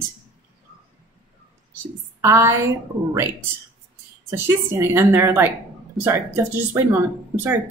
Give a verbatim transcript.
She's irate. So she's standing and they're like, I'm sorry, you have to just wait a moment. I'm sorry.